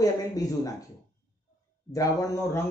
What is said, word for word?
ML બીજું નાખ્યું, દ્રાવણનો રંગ